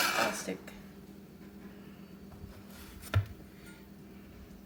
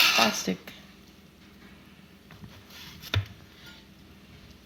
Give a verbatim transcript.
plastic.